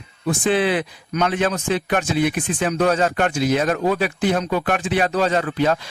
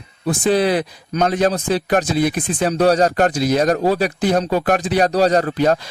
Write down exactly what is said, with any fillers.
उससे मान लीजिए हम उससे कर्ज लिए, किसी से हम दो हज़ार कर्ज लिए, अगर वो व्यक्ति हमको कर्ज दिया दो हज़ार रुपया